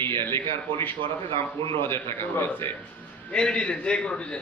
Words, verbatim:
লেখার পলিশ করাতে দাম পনেরো হাজার টাকা হয়েছে। এনি ডিজাইন, যে কোনো ডিজাইন।